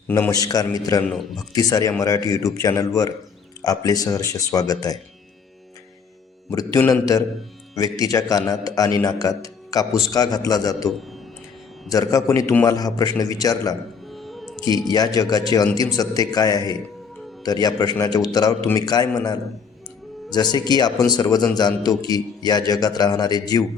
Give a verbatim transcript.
नमस्कार मित्रांनो, भक्तिसार या मराठी यूट्यूब चॅनलवर आपले सहर्ष स्वागत आहे. मृत्यूनंतर व्यक्तीच्या कानात आणि नाकात कापूस का घातला जातो? जर का कोणी तुम्हाला हा प्रश्न विचारला की या जगाचे अंतिम सत्य काय आहे, तर या प्रश्नाच्या उत्तरावर तुम्ही काय म्हणाल? जसे की आपण सर्वजण जाणतो की या जगात राहणारे जीव